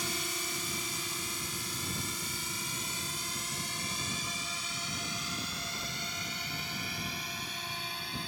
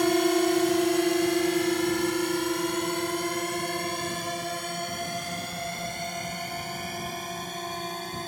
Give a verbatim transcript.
(no speech)